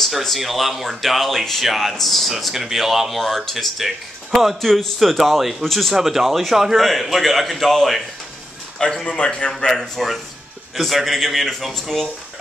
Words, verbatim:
Start seeing a lot more dolly shots, so it's going to be a lot more artistic. Huh, dude, it's the dolly. Let's just have a dolly shot here. Hey, look at I can dolly. I can move my camera back and forth. Is this that going to get me into film school?